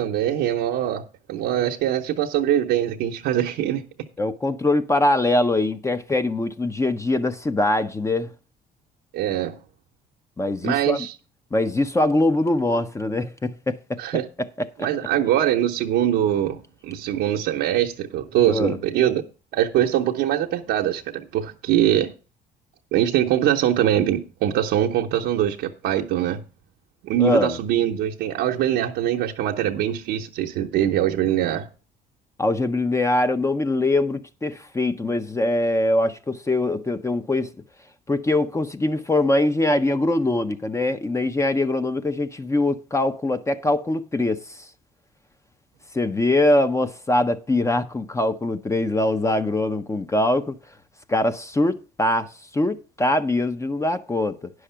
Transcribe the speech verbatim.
Também, é mó, é mó- acho que é tipo uma sobrevivência que a gente faz aqui, né? É o controle paralelo aí, interfere muito no dia a dia da cidade, né? É, Mas isso, a- mas, mas isso a Globo não mostra, né? mas agora, no segundo, no segundo semestre que eu tô, no segundo Ah, período, as coisas estão um pouquinho mais apertadas, cara, porque a gente tem computação também, tem computação um, computação dois, que é Python, né? O nível tá ah. subindo, a gente tem álgebra linear também, que eu acho que é uma matéria bem difícil, não sei se você teve álgebra linear. Álgebra linear eu não me lembro de ter feito, mas é, eu acho que eu sei, eu tenho, eu tenho um conhecimento. Porque eu consegui me formar em engenharia agronômica, né? E na engenharia agronômica a gente viu o cálculo até cálculo três. Você vê a moçada pirar com cálculo três lá, os agrônomos com cálculo, os caras surtar, surtar mesmo de não dar conta.